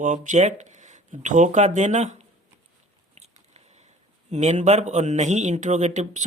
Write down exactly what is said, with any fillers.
object, धोखा देना main verb और नहीं इंट्रोगेटिव